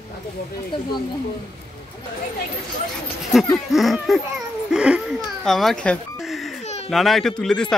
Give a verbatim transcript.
আমার খেত না না একটু তুলে দিস।